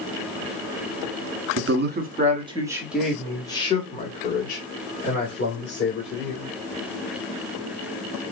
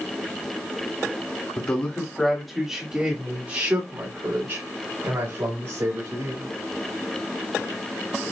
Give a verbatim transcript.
But the look of gratitude she gave me shook my courage, and I flung the saber to the Indian.